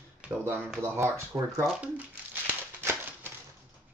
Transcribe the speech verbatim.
Double diamond for the Hawks, Corey Crawford.